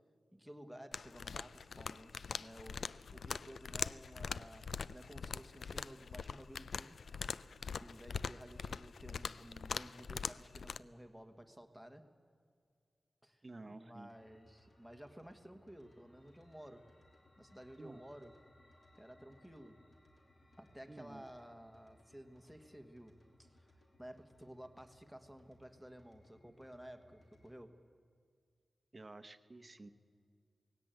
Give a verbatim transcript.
em que lugares você vai andar principalmente, né? O, o Rio todo não é, uma, não é como se fosse um Chernobyl, uma Chernobyl que ao invés de ter radioativo, ter um, um bandido que tá esperando com um revólver pra te saltar, né? Não, mas, mas já foi mais tranquilo, pelo menos onde eu moro. Na cidade onde eu moro, era tranquilo. Até aquela... Cê, não sei se você viu, na época que rolou a pacificação no Complexo do Alemão. Você acompanhou na época que ocorreu? Eu acho que sim.